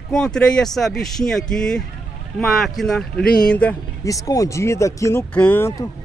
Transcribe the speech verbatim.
Encontrei essa bichinha aqui, máquina linda, escondida aqui no canto.